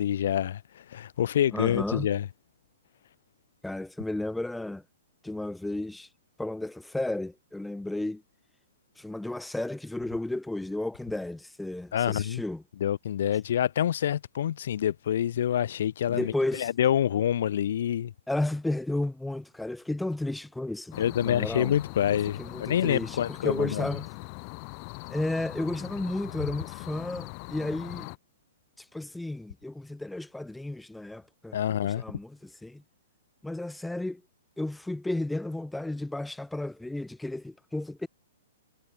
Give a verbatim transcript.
já ofegante Aham. já. Cara, isso me lembra de uma vez, falando dessa série, eu lembrei de uma, de uma série que virou jogo depois, The Walking Dead. Você você Aham. assistiu? The Walking Dead, até um certo ponto, sim. Depois eu achei que ela meio que Depois, perdeu um rumo ali. ela se perdeu muito, cara. Eu fiquei tão triste com isso, Eu na também achei moral. muito Eu pai. fiquei Eu muito nem lembro triste, quando que porque eu acabou. gostava, é, eu gostava muito, eu era muito fã, e aí, tipo assim, eu comecei até a ler os quadrinhos na época, eu Aham. gostava muito, assim. Mas a série eu fui perdendo a vontade de baixar pra ver, de querer. Porque eu fui